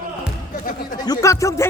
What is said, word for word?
육각형 대